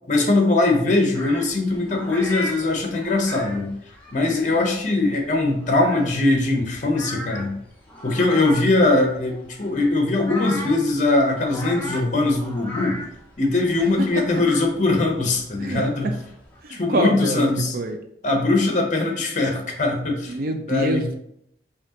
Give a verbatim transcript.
Mas quando eu vou lá e vejo, eu não sinto muita coisa e às vezes eu acho até engraçado. Mas eu acho que é um trauma de, de infância, cara. Porque eu, eu via, eh, tipo, eu, eu vi algumas vezes a- aquelas lendas urbanas do Gugu e teve uma que me aterrorizou por anos, tá ligado? Tipo, Qual muitos delas que anos. foi? A bruxa da perna de ferro, cara. Meu Deus. Daí.